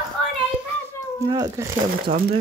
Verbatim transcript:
Nou, dan krijg je wat tanden.